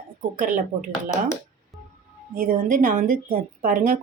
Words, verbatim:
குக்கரில் போட்டுடலாம். இது வந்து நான் வந்து பாருங்கள்